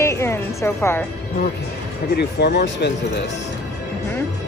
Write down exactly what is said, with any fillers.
Eight in so far. Okay. I could do four more spins of this. Mm-hmm.